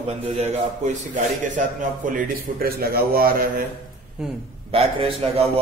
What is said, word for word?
बंद हो जाएगा। आपको इस गाड़ी के साथ में आपको लेडीज फुटरेस्ट लगा हुआ आ रहा है, बैक रेस्ट लगा हुआ